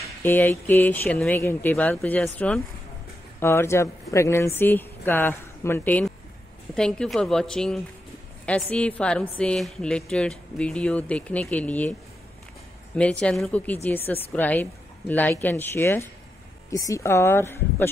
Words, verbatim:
AI के छियानवे घंटे बाद प्रोजेस्टेरोन, और जब प्रेगनेंसी का maintain. Thank you for watching. ऐसी फार्म से रिलेटेड वीडियो देखने के लिए मेरे चैनल को कीजिए सब्सक्राइब, लाइक एंड शेयर। किसी और